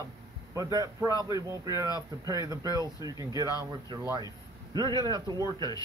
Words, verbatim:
but that probably won't be enough to pay the bills so you can get on with your life. You're going to have to work a